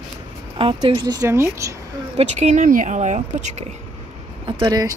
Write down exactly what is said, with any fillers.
A ty už jdeš dovnitř? Počkej na mě ale, jo, počkej. A tady ještě